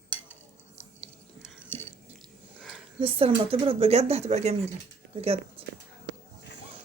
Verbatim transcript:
لسه لما تبرد بجد هتبقى جميله بجد.